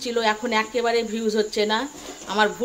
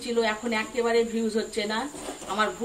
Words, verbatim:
ছিল, এখন একেবারে ভিউজ হচ্ছে না। আমার